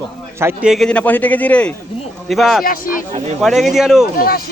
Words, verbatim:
ষাট টাকা কেজি না পঁয়ষট্টি কেজি রে দীপা কয় টাকা কেজি আলু